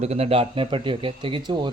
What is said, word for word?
കൊടുക്കുന്ന ഡാറ്റിനെ പറ്റിയൊക്കെ തികച്ചും